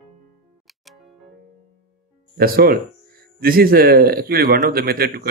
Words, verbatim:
That's all. This is uh, actually one of the methods to